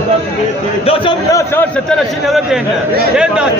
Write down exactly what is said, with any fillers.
दो सौ पचास साठ सत्तर अस्सी नब्बे देना